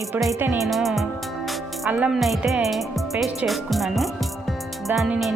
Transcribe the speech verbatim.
ఇప్పుడైతే నేను అల్లంనైతే పేస్ట్ చేసుకున్నాను. దాన్ని నేను